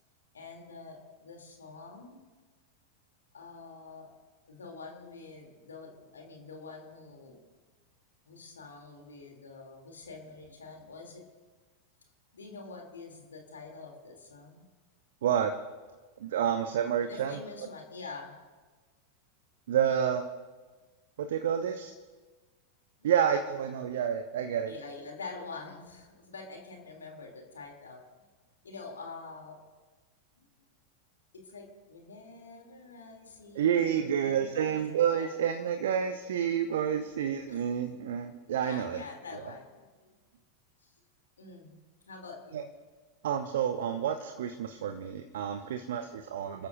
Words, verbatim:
And uh, the song, uh, the one with the, I mean, the one who who sang with uh, Jose Marichan, was it? Do you know what is the title of the song? What? Um, Samurai The Chan? famous one, yeah. The what do you call this? Yeah, I know, I know. Yeah, I get it. Yeah, yeah, that one. But I can't remember the title. You know, uh, it's like whenever I Yay, see girls you, and boys yeah, and the guys see boys sees me. Uh, yeah, I yeah, know that. yeah, that one. Mm. How about you? Um, so um, what's Christmas for me? Um, Christmas is all about